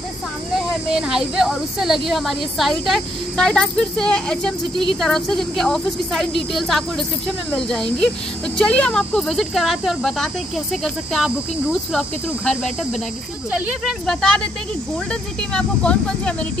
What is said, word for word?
सामने है main highway और उससे लगी हमारी ये साइट है। साइट आज फिर से है एच एम सिटी की तरफ से, जिनके ऑफिस की सारी डिटेल्स आपको डिस्क्रिप्शन में मिल जाएंगी। तो चलिए हम आपको विजिट कराते हैं और बताते हैं कैसे कर सकते हैं आप बुकिंग रूट्स व्लॉग के थ्रू घर बैठे बिना किसी। तो चलिए फ्रेंड्स बता देते हैं कि गोल्डन सिटी में आपको कौन कौन सी अमेनिटी